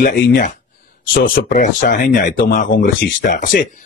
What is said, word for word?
lain niya. So, supresahin niya itong mga kongresista. Kasi